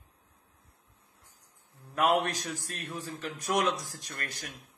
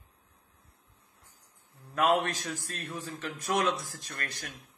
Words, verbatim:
Now we shall see who's in control of the situation.